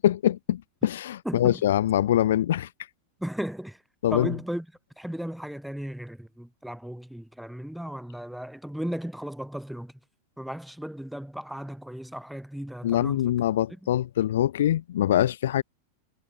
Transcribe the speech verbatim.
ماشي يا عم، مقبولة منك. طب طب انت، انت طيب بتحب تعمل حاجة تانية غير تلعب هوكي كلام من ده، ولا ده طب بما انك انت خلاص بطلت الهوكي، ما عرفتش تبدل ده بعادة كويسة او حاجة جديدة تعملها وانت في لما الجامعة؟ بطلت الهوكي ما بقاش في حاجة